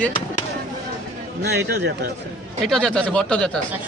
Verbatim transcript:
না, এটাও জেতা আছে, এটাও জেতা আছে, বড়টাও জেতা আছে।